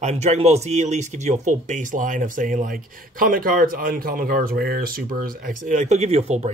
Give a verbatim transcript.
Um, Dragon Ball Z at least gives you a full baseline of saying like common cards, uncommon cards, rares, supers, X, like they'll give you a full break.